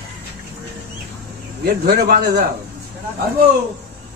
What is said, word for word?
ধরে বাঁধে দাও।